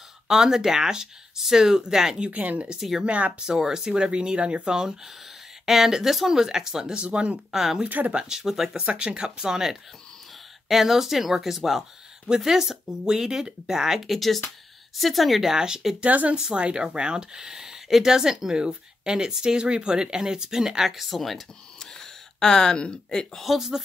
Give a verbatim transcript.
on the dash so that you can see your maps or see whatever you need on your phone. And this one was excellent. This is one, um, we've tried a bunch with like the suction cups on it, and those didn't work as well. With this weighted bag, it just sits on your dash. It doesn't slide around. It doesn't move, and it stays where you put it, and it's been excellent. Um, it holds the